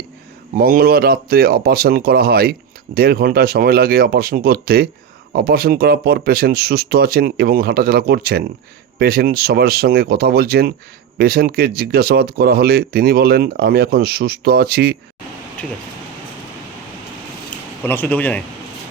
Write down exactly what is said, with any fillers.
মঙ্গলবার রাত্রে অপারেশন করা হয়। দেড় ঘন্টা সময় লাগে অপারেশন করতে। অপারেশন করার পর পেশেন্ট সুস্থ আছেন এবং হাঁটাচলা করছেন। পেশেন্ট সবার সঙ্গে কথা বলছেন। পেশেন্টকে জিজ্ঞাসাবাদ করা হলে তিনি বলেন, আমি এখন সুস্থ আছি। ঠিক আছে, কোনো অসুবিধা হচ্ছে না?